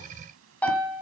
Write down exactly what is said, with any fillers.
(no speech)